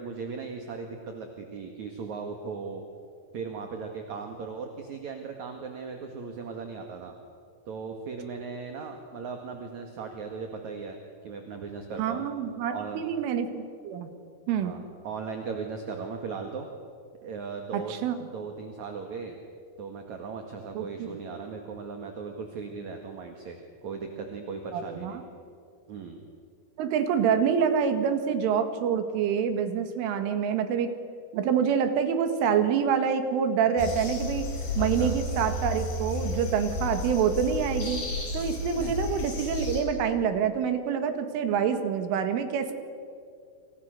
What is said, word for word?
मुझे भी ना ये सारी दिक्कत लगती थी कि सुबह उठो फिर वहाँ पे जाके काम करो, और किसी के अंडर काम करने में मेरे को शुरू से मज़ा नहीं आता था। तो फिर मैंने ना मतलब अपना बिजनेस स्टार्ट किया, तुझे पता ही है कि मैं अपना बिजनेस करता हाँ हूँ। हाँ और भी मैंने किया। हम्म। हाँ, ऑनलाइन का बिजनेस कर रहा हूँ मैं फ़िलहाल तो। अ, दो अच्छा। दो तीन साल हो गए तो मैं कर रहा हूँ, अच्छा सा, कोई ओके। इशू नहीं आ रहा मेरे को, मतलब मैं तो बिल्कुल फ्रीली रहता हूँ माइंड से, कोई दिक्कत नहीं, कोई अरे परेशानी नहीं। वाह। हम्म। तो तेरे को डर नहीं लगा एकदम से जॉब छोड़ के बिजनेस में आने में? मतलब एक, मतलब मुझे लगता है कि वो सैलरी वाला एक वो डर रहता है ना कि भाई अच्छा। महीने की सात तारीख को जो तनख्वाह आती है वो तो नहीं आएगी। तो इसलिए मुझे ना वो डिसीजन लेने में टाइम लग रहा है, तो मैंने को लगा तुझसे एडवाइस लूं इस बारे में कैसे